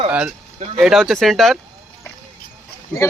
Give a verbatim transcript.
আর এটা হচ্ছে সেন্টার।